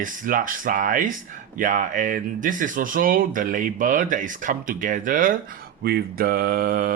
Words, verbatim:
It's large size, yeah, and this is also the label that is come together with the